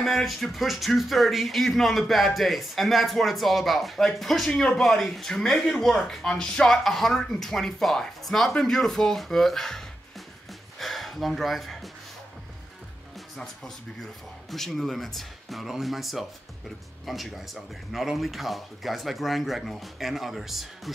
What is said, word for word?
Managed to push two thirty even on the bad days. And that's what it's all about. Like pushing your body to make it work on shot one hundred twenty-five. It's not been beautiful, but long drive. It's not supposed to be beautiful. Pushing the limits, not only myself, but a bunch of guys out there. Not only Kyle, but guys like Ryan Gregnall and others.